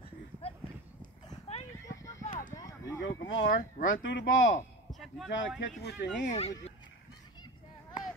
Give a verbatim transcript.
There you go, come on, run through the ball. You're trying to catch it with your hands. With your